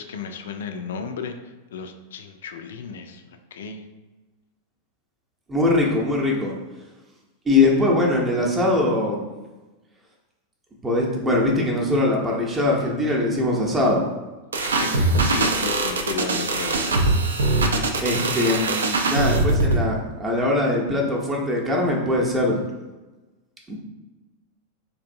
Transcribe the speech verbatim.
que me suena el nombre, los chinchulines, ok. Muy rico, muy rico. Y después, bueno, en el asado, podés, bueno, viste que nosotros a la parrillada argentina le decimos asado. Este, nada, después en la, a la hora del plato fuerte de carne puede ser